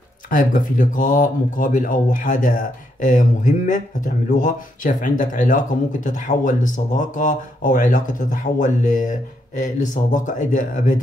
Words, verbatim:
هيبقى في لقاء مقابل او حاجة مهمة هتعملوها. شايف عندك علاقة ممكن تتحول لصداقة او علاقة تتحول لصداقة أبدية.